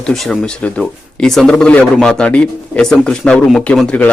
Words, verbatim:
ಶ್ರಮಿಸಿದರು. ಈ ಸಂದರ್ಭದಲ್ಲಿ ಅವರು ಮಾತನಾಡಿ ಎಸ್ ಎಂ ಕೃಷ್ಣ ಅವರು ಮುಖ್ಯಮಂತ್ರಿಗಳ